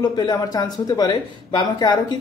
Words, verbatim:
পেলে আমার চান্স হতে পারে বা আমাকে আরো কি